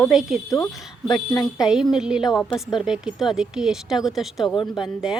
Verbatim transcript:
ಹೋಗಬೇಕಿತ್ತು, ಬಟ್ ನಂಗೆ ಟೈಮ್ ಇರಲಿಲ್ಲ, ವಾಪಸ್ ಬರಬೇಕಿತ್ತು. ಅದಕ್ಕೆ ಎಷ್ಟಾಗುತ್ತೋ ಅಷ್ಟು ತೊಗೊಂಡು ಬಂದೆ.